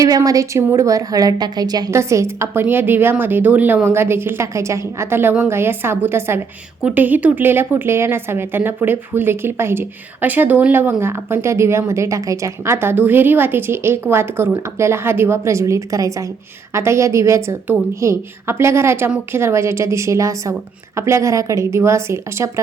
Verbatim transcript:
दिव्यामध्ये चिमूटभर हळद टाकायची आहे। तसेच आपण या दिव्यामध्ये दोन लवंगा देखील टाकायच्या आहे। आता लवंगा या साबूत असाव्या, कुठेही तुटलेल्या फुटलेल्या नसाव्या, त्यांना पुढे फूल देखील पाहिजे। अशा दोन लवंगा आपण त्या दिव्यामध्ये टाकायच्या आहे। आता दुहेरी वातीची एक वात करून आपल्याला हा दिवा प्रज्वलित करायचा आहे। आता या दिव्याचं तोंड हे आपल्या घराच्या मुख्य दरवाजाच्या दिशेला असावं। आपल्या घराकडे दिवा असेल अशा